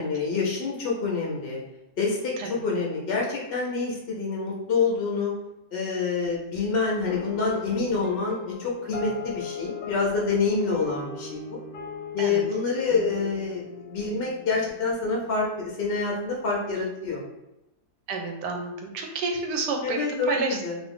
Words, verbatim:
Yani, yaşın çok önemli, destek Tabii. çok önemli. Gerçekten ne istediğini, mutlu olduğunu, eee, bilmen, hani, bundan emin olman, eee, çok kıymetli bir şey. Biraz da deneyimle olan bir şey bu. Eee, Evet. bunları, eee, bilmek gerçekten sana fark senin hayatında fark yaratıyor. Evet, anladım. Çok keyifli bir sohbetti, Evet, öyle paylaştığın